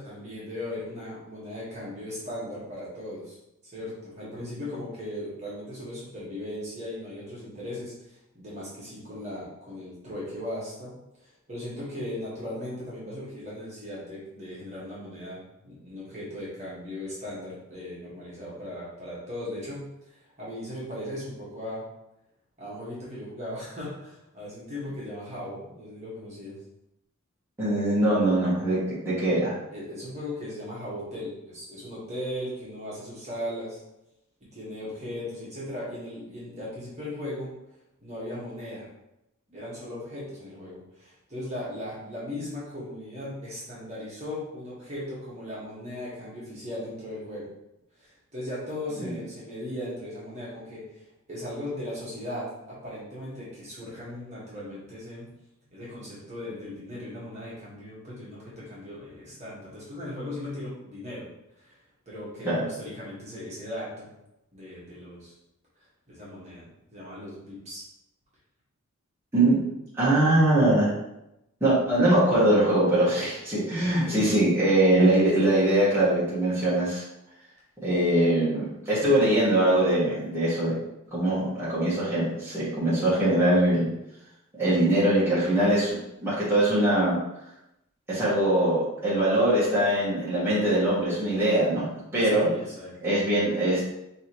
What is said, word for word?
también debe haber una moneda de cambio estándar para todos, ¿cierto? Al principio como que realmente solo es supervivencia y no hay otros intereses, de más que sí con la, con el trueque basta, pero siento que naturalmente también va a surgir la necesidad de, de generar una moneda, un objeto de cambio estándar, eh, normalizado para, para todos. De hecho, a mí se me parece eso un poco a, a un jueguito que yo jugaba hace un tiempo que se llama Habbo, no sé si lo conocías. Eh, no, no, no. ¿De, qué de qué era? Eh, Es un juego que se llama Jabotel. Es, es un hotel que uno hace sus salas y tiene objetos, etcétera. Y en el, y en- al principio del juego no había moneda, eran solo objetos en el juego. Entonces la, la, la misma comunidad estandarizó un objeto como la moneda de cambio oficial dentro del juego. Entonces ya todo se, Mm, se medía dentro de esa moneda, como que es algo de la sociedad, aparentemente, que surjan naturalmente ese, ese concepto de- del dinero y una moneda de cambio, pues de un objeto de cambio eh, estándar. Después en el juego sí metieron dinero, pero quedó claro. históricamente ese, ese dato de, de los, de esa moneda. Se llama los bips. Mm, ah, no, no me acuerdo del juego, pero sí, sí, sí. eh, la, ide- la idea, claro, que tú mencionas. eh, Estuve leyendo algo de, de eso, de cómo al comienzo gen- se comenzó a generar el, el dinero y que al final es, más que todo, es una, es algo, el valor está en, en la mente del hombre, es una idea, ¿no? Pero Sí, exacto. es bien, es